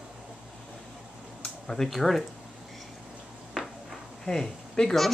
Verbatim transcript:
I think you heard it. Hey, big girl.